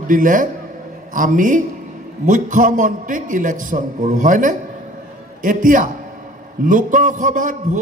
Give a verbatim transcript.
দিলে আমি মুখ্যমন্ত্ৰীক ইলেকশ্যন কৰোঁ হয়নে এতিয়া লোকসভাত